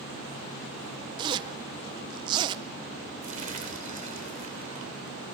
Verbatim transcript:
(no speech)